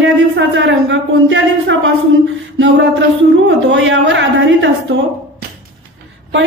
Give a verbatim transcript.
या दिवसाचा रंग कोणत्या दिवसापासून नवरात्र सुरू होतो यावर आधारित असतो।